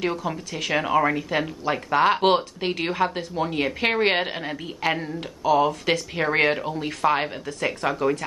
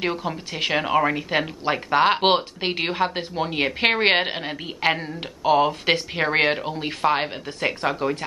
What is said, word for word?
do a competition or anything like that, but they do have this one year period, and at the end of this period only five of the six are going to